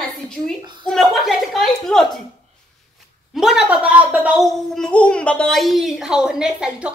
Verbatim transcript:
Sijui umekuwa kiacha kwa hii ploti. Mbona baba baba um baba wa hii hao next alitoka